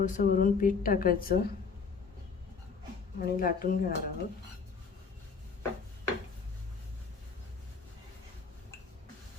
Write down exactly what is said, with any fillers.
थोडंसं वरून पीठ टाकायचं आणि लाटून घेणार आहोत.